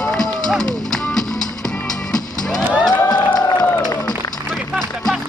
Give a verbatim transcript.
Passa, passa!